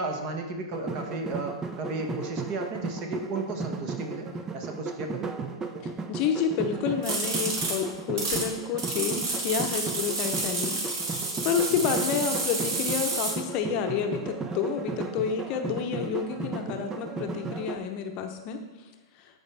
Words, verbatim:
आजमाने की भी काफ़ी कभी कोशिश की आपने जिससे कि उनको संतुष्टि मिले, ऐसा कुछ किया कभी? जी जी बिल्कुल, मैंने होलसेलर को चेंज किया है पूरे टाइम पहले, पर उसके बाद में प्रतिक्रिया काफ़ी सही आ रही है अभी तक तो अभी तक तो एक या दो ही आयोगी की नकारात्मक प्रतिक्रिया है मेरे पास में।